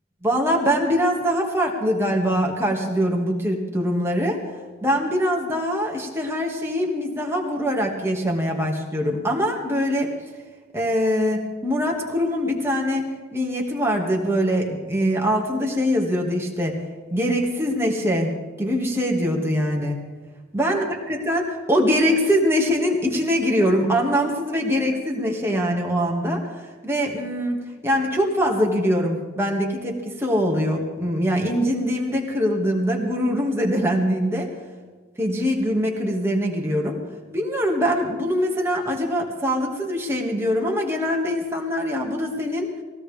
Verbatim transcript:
Valla ben biraz daha farklı galiba karşılıyorum bu tür durumları. Ben biraz daha işte her şeyi mizaha vurarak yaşamaya başlıyorum. Ama böyle e, Murat Kurum'un bir tane vinyeti vardı böyle e, altında şey yazıyordu işte gereksiz neşe gibi bir şey diyordu yani. Ben hakikaten o gereksiz neşenin içine giriyorum. Anlamsız ve gereksiz neşe yani o anda. Ve mm, yani çok fazla gülüyorum. Bendeki tepkisi o oluyor. Mm, Yani incindiğimde, kırıldığımda, gururum zedelendiğinde feci gülme krizlerine giriyorum. Bilmiyorum ben bunu mesela acaba sağlıksız bir şey mi diyorum ama genelde insanlar ya bu da senin